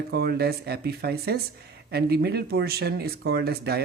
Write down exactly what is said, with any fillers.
called as epiphysis, and the middle portion is called as diaphysis.